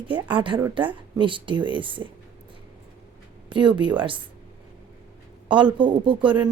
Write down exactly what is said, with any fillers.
থেকে আঠারোটা মিষ্টি হয়েছে। প্রিয় ভিউয়ার্স, অল্প উপকরণ